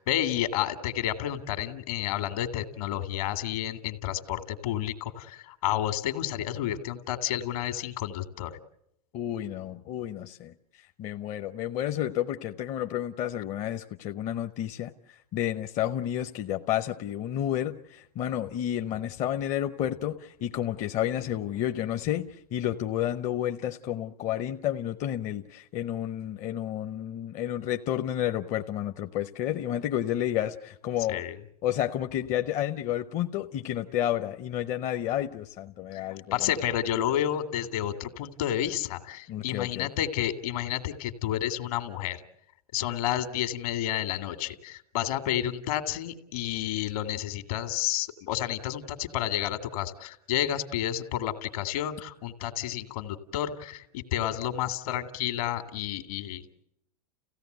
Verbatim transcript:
Ve, y ah, te quería preguntar, en, eh, hablando de tecnología así en, en transporte público, ¿a vos te gustaría subirte a un taxi alguna vez sin conductor? Uy, no, uy, no sé. Me muero, me muero sobre todo porque ahorita que me lo preguntas, alguna vez escuché alguna noticia de en Estados Unidos que ya pasa, pidió un Uber, mano, y el man estaba en el aeropuerto y como que esa vaina se bugueó, yo no sé, y lo tuvo dando vueltas como cuarenta minutos en el, en un, en un, en un retorno en el aeropuerto, mano, ¿te lo puedes creer? Imagínate que vos ya le digas Sí. como, o sea, como que ya ya hayan llegado al punto y que no te abra y no haya nadie, ay, Dios santo, me da algo, Parce, mano. pero yo lo veo desde otro punto de vista. Ok, ok. Imagínate que, imagínate que tú eres una mujer. Son las diez y media de la noche. Vas a pedir un taxi y lo necesitas, o sea, necesitas un taxi para llegar a tu casa. Llegas, pides por la aplicación un taxi sin conductor y te vas lo más tranquila y,